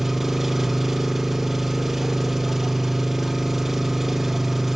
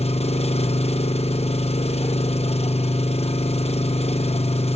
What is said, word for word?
(no speech)